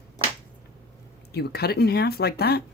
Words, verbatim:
You would cut it in half like that.